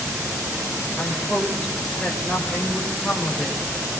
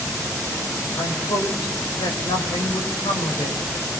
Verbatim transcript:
Unfortunately, that nothing would come of it.